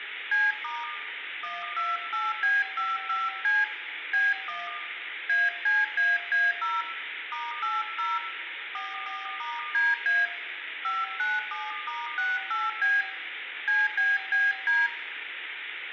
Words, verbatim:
(no speech)